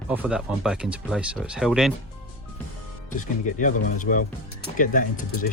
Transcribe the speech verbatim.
offer that one back into place so it's held in. Just going to get the other one as well, get that into position.